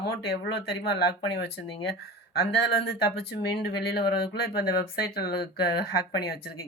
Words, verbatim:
Amount எவ்வளோ தெரியுமா lock பண்ணி வச்சுருந்தீங்க, அந்த இதுலேருந்து தப்பிச்சு மீண்டு வெளியில் வர்றதுக்குள்ளே இப்போ இந்த வெப்சைட்டில் ஹேக் பண்ணி வச்சுருக்கீங்க.